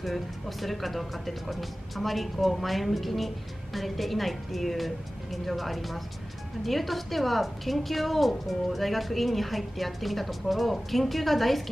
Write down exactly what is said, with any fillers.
をするかどうかっていうところにあまりこう前向きになれていないっていう現状があります。理由としては研究をこう大学院に入ってやってみたところ、研究が大好き